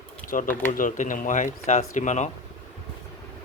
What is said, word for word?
Cho double giờ tên là mua hay xa stream nó